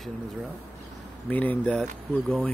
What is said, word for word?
Israel, meaning that we're going